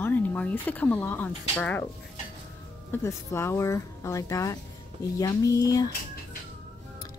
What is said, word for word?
on anymore. It used to come a lot on Sprouts. Look at this flower. I like that. Yummy